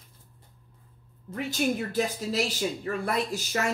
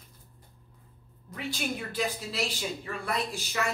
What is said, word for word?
reaching your destination. Your light is shining.